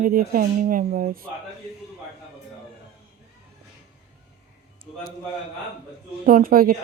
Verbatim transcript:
with your family members. Don't forget